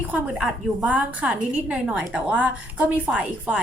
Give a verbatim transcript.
มีความอึดอัดอยู่บ้างค่ะนิดๆหน่อยๆแต่ว่าก็มีฝ่ายอีกฝ่าย